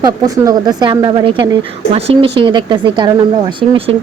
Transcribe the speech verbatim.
পছন্দ করতেছে। আমরা আবার এখানে ওয়াশিং মেশিনে দেখতেছি, কারণ আমরা ওয়াশিং মেশিন